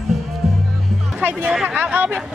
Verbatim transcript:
ใครจะยืนทางเอาเอาพี่